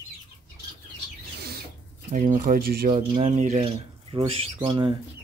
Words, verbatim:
اگه میخوای جوجه‌ات نمیره، رشد کنه،